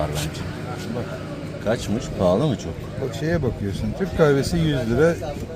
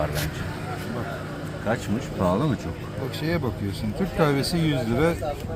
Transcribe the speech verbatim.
Var bence. Bak. Kaçmış? Pahalı mı çok? Bak şeye bakıyorsun. Türk kahvesi yüz lira.